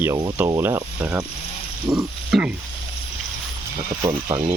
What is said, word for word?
เขียวโตแล้วนะครับ แล้วก็ต้นฝั่งนี้